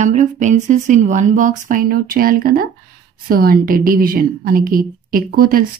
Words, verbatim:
Number of pencils in one box find out చేయాలి కదా. So అంటే డివిజన్, మనకి ఎక్కువ తెలిసి